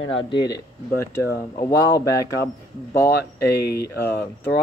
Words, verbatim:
And I did it, but um, a while back I bought a uh, throttle